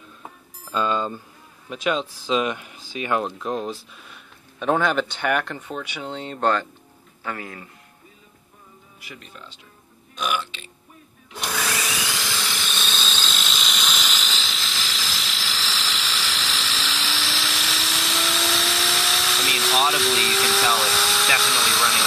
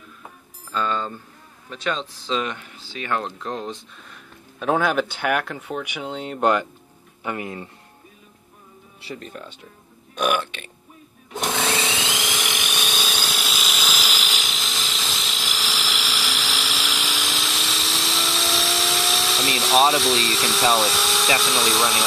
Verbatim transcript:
Um, but yeah, let's uh, see how it goes. I don't have a tack, unfortunately, but I mean, it should be faster. Okay. I mean, audibly you can tell it's definitely running